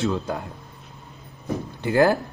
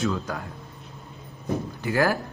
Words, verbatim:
होता है। ठीक है।